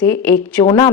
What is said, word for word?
ते एक चोना